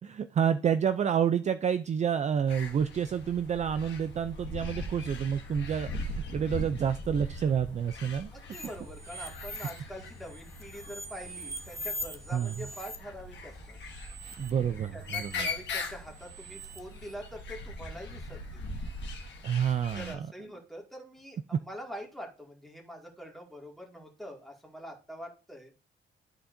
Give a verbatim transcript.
हां, त्याच्या पण आवडीच्या काही चीजा अ, गोष्टी असेल तुम्ही त्याला आणून देता आणि तो त्यामध्ये खुश होतो. मग तुमच्याकडे त्याचं जास्त लक्ष राहत नाही असं ना? अगदी बरोबर. कारण आपण आजकालची नवीन पिढी जर पाहिली, त्यांच्या गरजा म्हणजे हां. फार ठराविक असतात. बरोबर, त्यांना बरोबर. ठराविक त्यांच्या हातात तुम्ही फोन दिला तर ते तुम्हालाही विसरतील. तर हां. असंही होतं. तर मी मला वाईट वाटतं म्हणजे हे माझं करणं बरोबर नव्हतं, असं मला आत्ता वाटतंय.